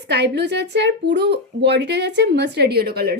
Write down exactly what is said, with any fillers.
Sky blue যাচ্ছে আর পুরো বডিটা যাচ্ছে মাস্টার্ড ইয়েলো কালার।